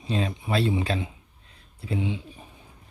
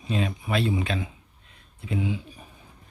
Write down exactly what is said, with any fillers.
เนี่ยไว้อยู่เหมือนกันจะเป็น